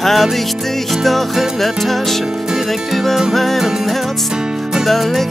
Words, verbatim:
hab ich dich doch in der Tasche, direkt über meinem Herzen, und da liegt